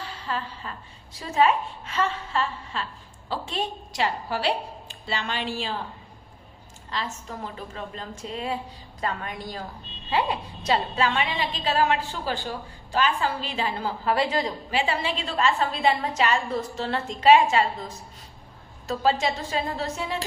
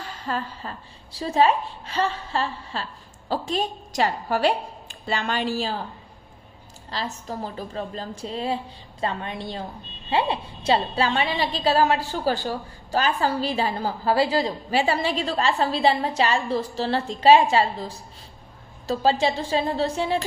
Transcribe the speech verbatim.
હા હા શું થાય? હા હા હા. ઓકે ચાલો હવે પ્રામાણ્ય. આ તો મોટો પ્રોબ્લેમ છે પ્રામાણ્ય, હે ને? ચાલો પ્રામાણ્ય નક્કી કરવા માટે શું કરશો? તો આ સંવિધાનમાં હવે જોજો, મેં તમને કીધું કે આ સંવિધાનમાં ચાર દોષ તો નથી. કયા ચાર દોષ? તો પદચતુષ્ટયનો દોષ નથી.